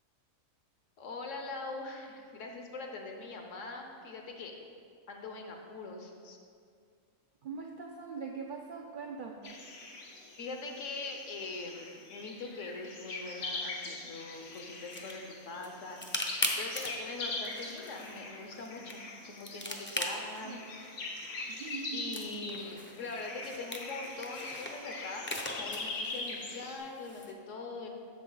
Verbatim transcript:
Hola Lau, gracias por atender mi llamada. Fíjate que ando en apuros. ¿Cómo estás, hombre? ¿Qué pasó? Cuéntame. Fíjate que eh, he visto que eres muy buena haciendo cositas para tu casa. Veo que la tienes bastante linda, me, me gusta mucho cómo tienes el cuadro. Y la verdad es que tengo un montón de cosas acá. O sea, yo me puse a limpiar durante todo